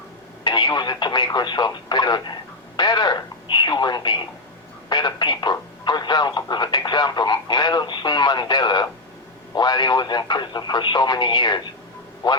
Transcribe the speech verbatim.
and use it to make ourselves better, better human beings, better people. For example, example, Nelson Mandela, while he was in prison for so many years, one